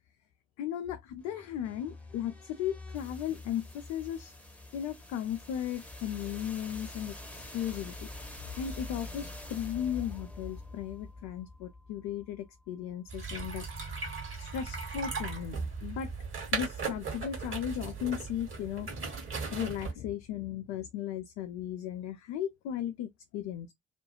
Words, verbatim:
And on the other hand, luxury travel emphasizes, you know, comfort, convenience, and exclusivity. And it offers premium hotels, private transport, curated experiences, and uh, stress-free planning. But this luxury travels often seek, you know, relaxation, personalized service, and a high-quality experience.